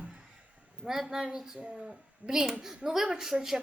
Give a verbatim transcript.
Навіть навіть... Блін, ну вибач, що